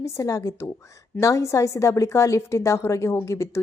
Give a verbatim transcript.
ನಿರ್ಮಿಸಲಾಗಿತ್ತು. ನಾಯಿ ಸಾಯಿಸಿದ ಬಳಿಕ ಲಿಫ್ಟ್ನಿಂದ ಹೊರಗೆ ಹೋಗಿ ಬಿತ್ತು.